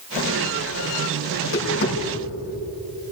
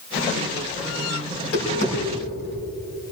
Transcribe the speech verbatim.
(no speech)